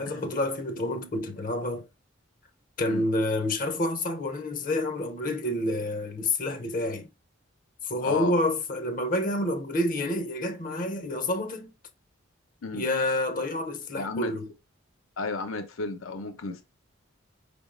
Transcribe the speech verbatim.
عايز اخد رايك فيه بتوع كنت بلعبها. كان آه، مش عارف واحد صاحبي وراني ازاي اعمل ابجريد للسلاح بتاعي. اه. فهو ف... لما باجي اعمل ابجريد يعني يا جت معايا يا ظبطت امم يا ضيع لي يا السلاح عملت كله. ايوه عملت فيلد او ممكن